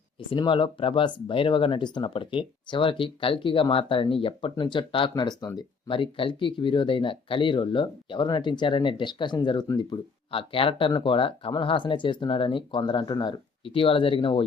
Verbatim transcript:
ఈ సినిమాలో ప్రభాస్ భైరవగా నటిస్తున్నప్పటికీ చివరికి కల్కిగా మారతాడని ఎప్పటి నుంచో టాక్ నడుస్తుంది. మరి కల్కికి విరోధైన కలి రోల్లో ఎవరు నటించారనే డిస్కషన్ జరుగుతుంది. ఇప్పుడు ఆ క్యారెక్టర్ను కూడా కమల్ హాసనే చేస్తున్నాడని కొందరు అంటున్నారు. ఇటీవల జరిగిన ఓ